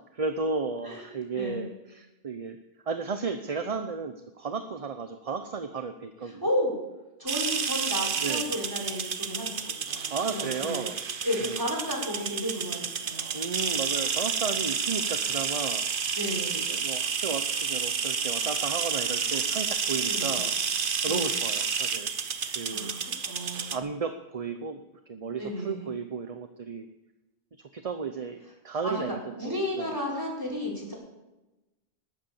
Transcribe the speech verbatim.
그래도 이게 네. 이게 아 근데 사실 제가 사는 데는 저 관악구 살아 가지고 관악산이 바로 옆에 있거든요. 오! 저희 저희 네. 남편도 옛날에 그쪽에 사셨거든요. 아 그래요? 네. 그 네. 관악산 거기 되게 유명했어요. 음 맞아요. 관악산이 있으니까 그나마 네. 뭐 학교 왔을 때 어떨 때 왔다 갔다 하거나 이럴 때 산이 딱 보이니까 아 너무 좋아요 사실. 그 아 그쵸. 암벽 보이고 이렇게 멀리서 풀 네네. 보이고 이런 것들이 좋기도 하고 이제 아 가을이나 이럴 그러니까 땐 또 네. 우리나라 사람들이 진짜